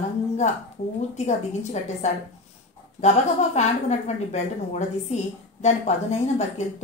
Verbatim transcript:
బలంగా పూర్తిగా బిగించి కట్టేశాడు. గబగబా ఫ్యాంట్కున్నటువంటి బెల్ట్ను ఊడదీసి దాని పదునైన బక్కెలతో